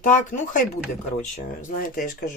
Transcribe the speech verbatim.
Так, ну хай буде, коротше, знаєте, я ж кажу.